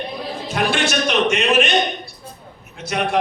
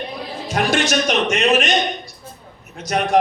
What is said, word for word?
తండ్రి చిత్తం, దేవుని విచారణ